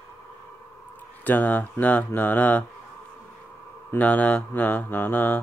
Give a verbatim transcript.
Da na na na na na na na na na.